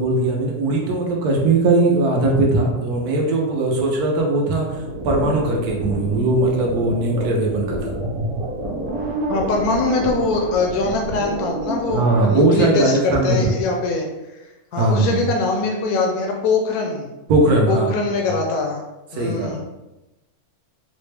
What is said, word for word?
बोल दिया मैंने। उड़ी तो मतलब कश्मीर का ही आधार पे था। तो मैं जो सोच रहा था वो था परमाणु करके एक मूवी, वो मतलब वो न्यूक्लियर वेपन का था। हाँ, परमाणु में तो वो अ, जॉन अब्राहम था ना, वो हाँ वो न्यूक्लियर शायद टेस्ट राजस्थान करता में है था। यहाँ पे। हाँ, उस हाँ जगह का नाम मेरे को याद नहीं आ रहा, पोखरन। पोखरण, हाँ पोखरन में करा था। सही कहा। हम्म।